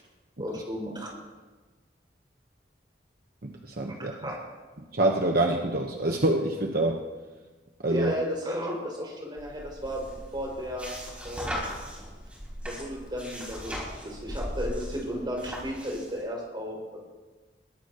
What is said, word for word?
So. Interessant, ja. Charts sind aber gar nicht gut aus. Also ich würde da. Also ja, ja, das ist auch, das ist auch schon länger her, das war bevor der. Äh, der wurde dann, also das, ich habe da investiert und dann später ist er erst auf